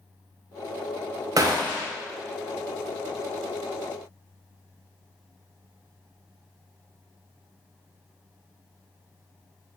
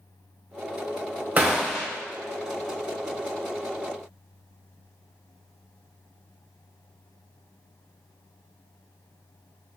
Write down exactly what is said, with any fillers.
(no speech)